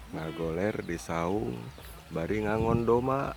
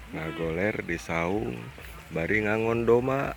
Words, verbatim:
ngagoler di saung bari ngangon doma.